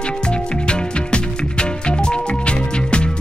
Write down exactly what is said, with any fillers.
(no speech)